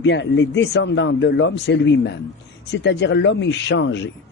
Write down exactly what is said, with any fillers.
Bien, les descendants de l'homme, c'est lui-même. C'est-à-dire l'homme, il change.